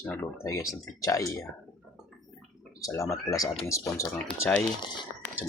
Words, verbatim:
Nagluto tayo guys ng pichay. Salamat pala sa ating sponsor ng pichay.